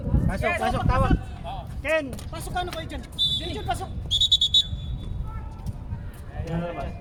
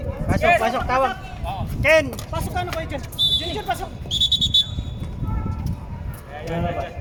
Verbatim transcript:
Pasok, pasok, tawag. Ken! Pasok ka na kayo, Ken. Ken, pasok.